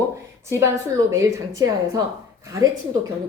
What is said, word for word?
집안 술로 매일 장치하여서 가래침도 겨누고